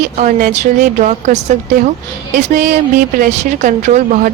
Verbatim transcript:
और naturally draw कर सकते हो। इसमें भी प्रेशर कंट्रोल बहुत